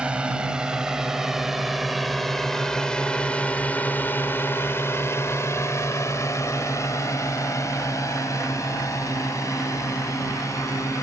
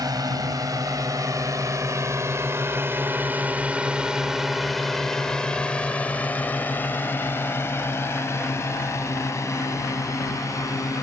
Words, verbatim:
(no speech)